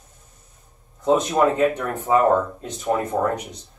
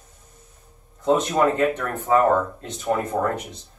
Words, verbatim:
Close you want to get during flower is twenty-four inches.